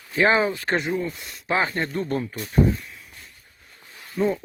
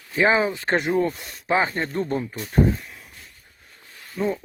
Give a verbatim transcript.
Я скажу, пахне дубом тут. Ну,